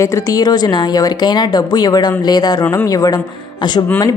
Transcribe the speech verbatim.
తృతీయ రోజున ఎవరికైనా డబ్బు ఇవ్వడం లేదా రుణం ఇవ్వడం అశుభమని